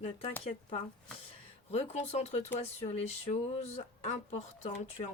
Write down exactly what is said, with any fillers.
Ne t'inquiète pas. Reconcentre-toi sur les choses importantes. Tu es en